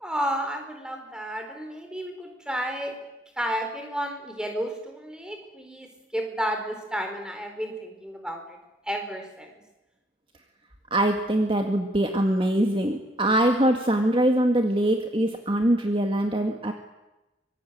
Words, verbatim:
Oh, I would love that. And maybe we could try kayaking on Yellowstone Lake. We skipped that this time, and I have been thinking about it ever since. I think that would be amazing. I heard sunrise on the lake is unreal, and I'm